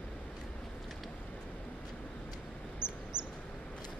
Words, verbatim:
(no speech)